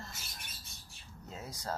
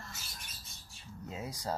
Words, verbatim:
Yes, sir.